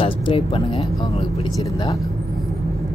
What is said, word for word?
Subscribe பண்ணுங்கள் உங்களுக்கு பிடிச்சிருந்தா.